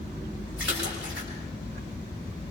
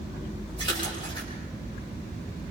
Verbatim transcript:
(no speech)